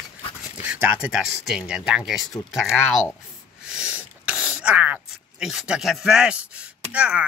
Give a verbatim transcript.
Ich starte das Ding und dann gehst du drauf. Ah, ich stecke fest. Ah.